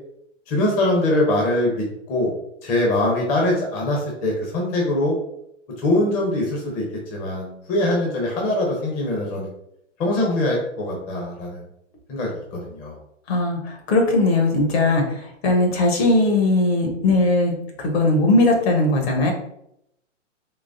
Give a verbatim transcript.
주변 사람들의 말을 믿고 제 마음이 따르지 않았을 때 그 선택으로 뭐 좋은 점도 있을 수도 있겠지만 후회하는 점이 하나라도 생기면은 저는 '평생 후회할 것 같다.'라는 생각이 있거든요. 아 그렇겠네요 진짜. 그러니까는 자신을 그거는 못 믿었다는 거잖아요.